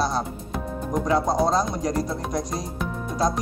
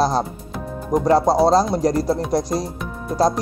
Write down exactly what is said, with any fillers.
tahap. Beberapa orang menjadi terinfeksi, tetapi